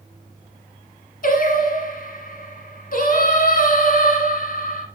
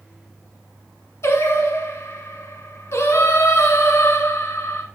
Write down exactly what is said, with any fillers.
(no speech)